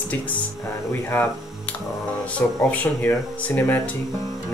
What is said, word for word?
sticks, and we have uh, some option here: cinematic,